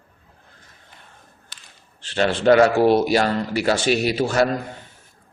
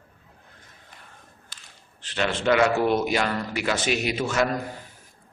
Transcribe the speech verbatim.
Saudara-saudaraku yang dikasihi Tuhan,